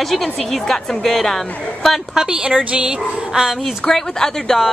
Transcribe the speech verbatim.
As you can see, he's got some good um, fun puppy energy. Um, he's great with other dogs.